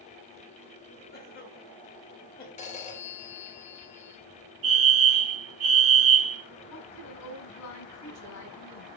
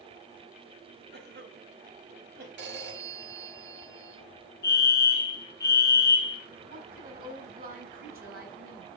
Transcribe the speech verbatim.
What could an old blind creature like me